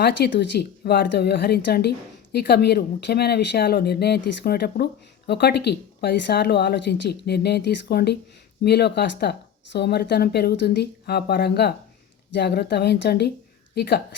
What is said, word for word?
ఆచితూచి వారితో వ్యవహరించండి. ఇక మీరు ముఖ్యమైన విషయాల్లో నిర్ణయం తీసుకునేటప్పుడు ఒకటికి పదిసార్లు ఆలోచించి నిర్ణయం తీసుకోండి. మీలో కాస్త సోమరితనం పెరుగుతుంది, ఆ పరంగా జాగ్రత్త వహించండి. ఇక